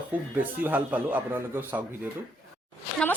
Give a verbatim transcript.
খুব বেছি ভাল পালোঁ, আপোনালোকেও চাওক ভিডিঅ'টো।